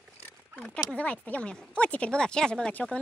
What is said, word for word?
Как называется-то, ё-моё? Вот теперь была, вчера же была, чё около